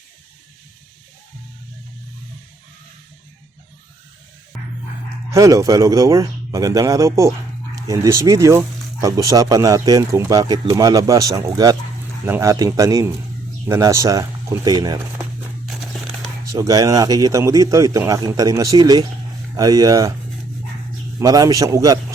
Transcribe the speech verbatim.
Hello fellow grower, magandang araw po. In this video, pag-usapan natin kung bakit lumalabas ang ugat ng ating tanim na nasa container. So gaya na nakikita mo dito, itong aking tanim na sili ay uh, marami siyang ugat